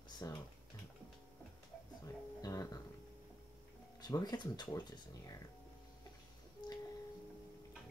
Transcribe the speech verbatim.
So, it's like, uh, um, so maybe get some torches in here.